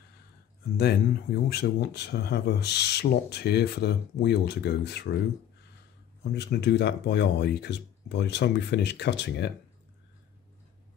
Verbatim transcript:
And then we also want to have a slot here for the wheel to go through. I'm just going to do that by eye, because by the time we finish cutting it,